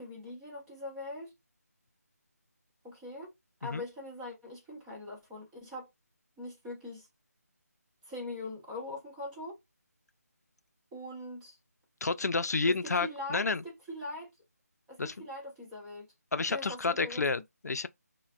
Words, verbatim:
Privilegien auf dieser Welt. Okay. Mhm. Aber ich kann dir sagen, ich bin keine davon. Ich habe nicht wirklich zehn Millionen Euro auf dem Konto. Und trotzdem darfst du jeden Tag... Leid, nein, nein. Es gibt viel Leid, es das... gibt viel Leid auf dieser Welt. Aber ich habe doch gerade erklärt. Ich habe